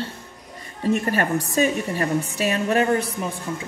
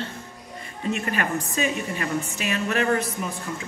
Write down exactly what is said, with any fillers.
And you can have them sit, you can have them stand, whatever's most comfortable.